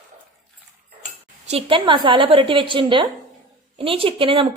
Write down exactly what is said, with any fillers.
Chicken masala പുരട്ടി വെച്ചിട്ടുണ്ട്. ഇനി ചിക്കനെ നമുക്ക്